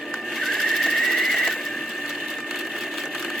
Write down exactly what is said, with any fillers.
(no speech)